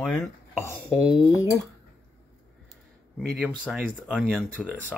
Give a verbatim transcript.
A whole medium-sized onion to this.